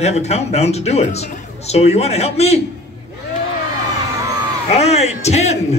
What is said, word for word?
I have a countdown to do it. So you want to help me? All right, ten.